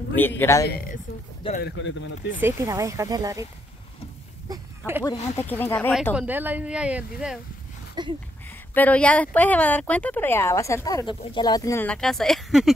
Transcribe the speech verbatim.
Bien, gracias. Ya la voy a esconder también a ti. Sí, sí, la voy a esconderla ahorita. Apure antes que venga Beto. Voy a esconderla y el video. Pero ya después se va a dar cuenta, pero ya va a ser tarde, pues ya la va a tener en la casa. Ya.